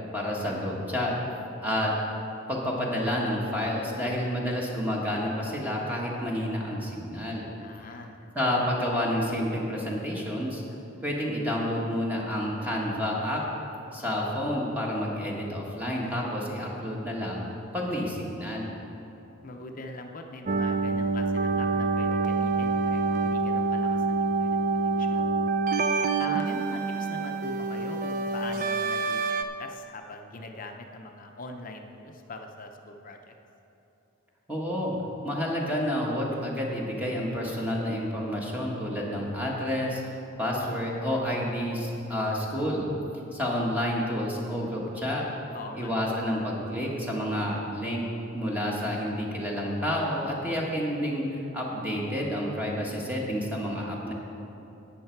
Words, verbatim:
para sa group chat at pagpapadala ng files dahil madalas gumagana pa sila kahit mahina ang signal. Sa paggawa ng simpleng presentations, pwedeng i-download muna ang Canva app sa phone para mag-edit offline tapos i-upload na lang pag may signal. Mabuti na lang po at may mga ganyang klase ng app na pwede gamitin kahit hindi ka ng malakas ng internet connection. Uh, may mga tips naman po ba kayo kung paano manatiligtas habang ginagamit ang mga online tools para sa school projects? Oo, mahalaga na huwag agad ibigay ang personal na impormasyon tulad ng address, password o I D uh, school sa online tools o group chat. Iwasan ang pag-click sa mga link mula sa hindi kilalang tao at tiyakin ding updated ang privacy settings sa mga app na